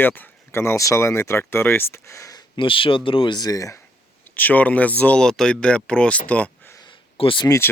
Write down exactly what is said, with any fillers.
Канал Шалений Тракторист. Ну що, друзі, чорне золото йде просто космічне.